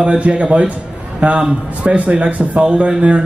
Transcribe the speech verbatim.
Check about, um, especially like the fold down there.